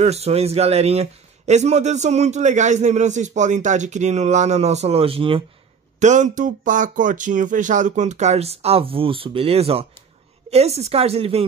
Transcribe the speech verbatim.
versões, galerinha. Esses modelos são muito legais, lembrando que vocês podem estar adquirindo lá na nossa lojinha, tanto pacotinho fechado quanto cards avulso, beleza? Ó, esses cards ele vem